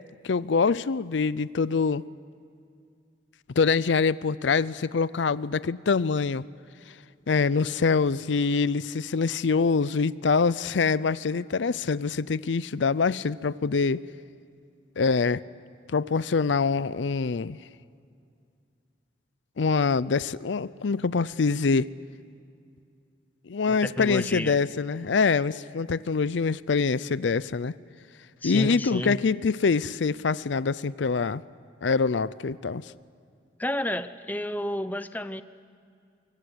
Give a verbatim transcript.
que eu gosto de, de todo, toda a engenharia por trás, você colocar algo daquele tamanho é, nos céus e ele ser silencioso e tal, é bastante interessante. Você tem que estudar bastante para poder é, proporcionar um, um uma dessa, uma, como que eu posso dizer? Uma experiência dessa, né? É, uma tecnologia, uma experiência dessa, né? Sim, e, e tu, o que é sim. que te fez ser fascinado assim pela aeronáutica e tal? Cara, eu basicamente